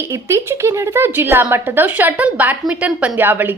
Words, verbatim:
ಇತ್ತೀಚೆಗೆ ನಡೆದ ಜಿಲ್ಲಾ ಮಟ್ಟದ ಶಟಲ್ ಬ್ಯಾಡ್ಮಿಂಟನ್ ಪಂದ್ಯಾವಳಿ